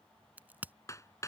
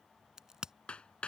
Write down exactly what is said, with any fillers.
(no speech)